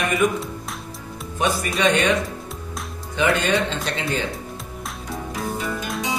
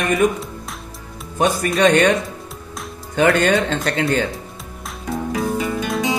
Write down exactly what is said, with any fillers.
we look first finger here, third here and second here.